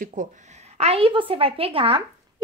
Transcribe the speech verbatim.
Ficou. Aí, você vai pegar